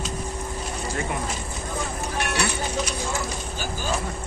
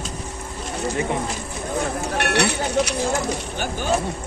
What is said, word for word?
Đấy con.